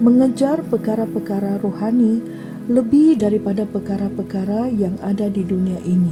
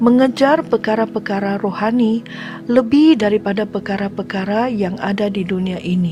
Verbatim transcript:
mengejar perkara-perkara rohani lebih daripada perkara-perkara yang ada di dunia ini.